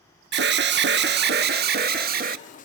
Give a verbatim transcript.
(no speech)